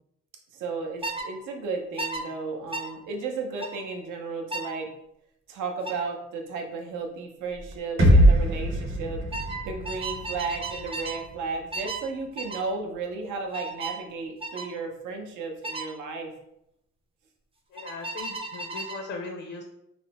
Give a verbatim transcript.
So it's it's a good thing though. Um, it's just a good thing in general to like talk about the type of healthy friendships and the relationships, the green flags and the red flags, just so you can know really how to like navigate through your friendships in your life. Yeah, I think th- this was a really useful